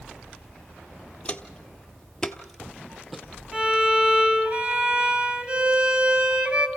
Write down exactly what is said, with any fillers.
(no speech)